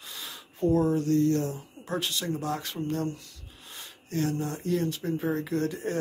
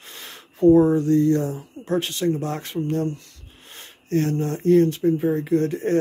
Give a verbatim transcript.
for the uh, purchasing the box from them. And uh, Ian's been very good at